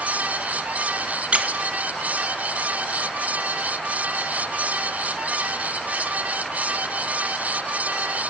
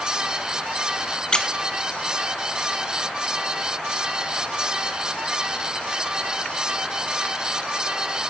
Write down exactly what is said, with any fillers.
(no speech)